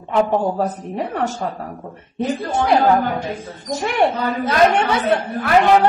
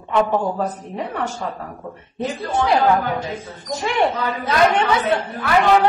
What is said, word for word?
ապահովված լինեմ աշխատանքով։ Ես ինչ եղավ։ Չէ, այլևս այլևս